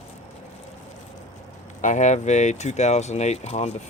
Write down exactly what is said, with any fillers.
I have a two thousand eight Honda